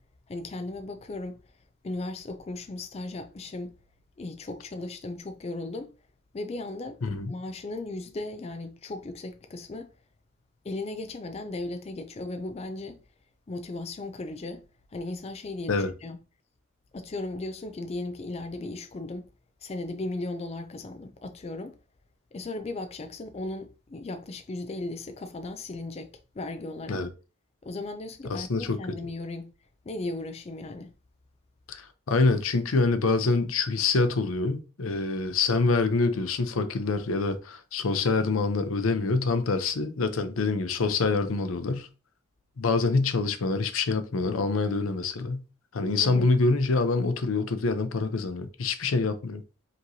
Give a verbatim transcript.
Hani kendime bakıyorum, üniversite okumuşum, staj yapmışım, e, çok çalıştım, çok yoruldum ve bir anda Hı hı. maaşının yüzde yani çok yüksek bir kısmı eline geçemeden devlete geçiyor ve bu bence motivasyon kırıcı. Hani insan şey diye Evet. düşünüyor. Atıyorum diyorsun ki diyelim ki ileride bir iş kurdum. Senede bir milyon dolar kazandım. Atıyorum. E sonra bir bakacaksın onun yaklaşık yüzde ellisi kafadan silinecek vergi olarak. Evet. O zaman diyorsun ki ben Aslında niye çok kötü. kendimi yorayım? Ne diye uğraşayım yani? Aynen, çünkü hani bazen şu hissiyat oluyor. Ee, sen vergini ödüyorsun. Fakirler ya da sosyal yardım alanlar ödemiyor. Tam tersi. Zaten dediğim gibi sosyal yardım alıyorlar. Bazen hiç çalışmıyorlar. Hiçbir şey yapmıyorlar. Almanya'da öyle mesela. Hani Hı insan hı. bunu görünce adam oturuyor. Oturduğu yerden para kazanıyor. Hiçbir şey yapmıyor.